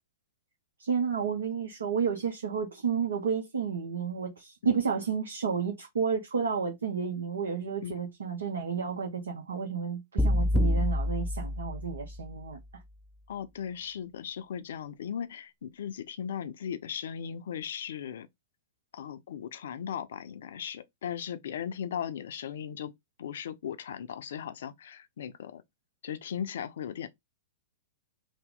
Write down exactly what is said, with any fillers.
天呐，我跟你说，我有些时候听那个微信语音，我听一不小心手一戳戳到我自己的语音，我有时候觉得天呐，这是哪个妖怪在讲话？为什么不像我自己在脑子里想象我自己的声音啊？哦，对，是的，是会这样子，因为你自己听到你自己的声音会是，呃，骨传导吧，应该是，但是别人听到你的声音就不是骨传导，所以好像那个就是听起来会有点